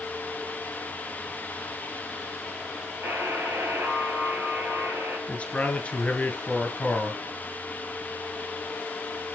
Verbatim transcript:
It's rather too heavy for a car.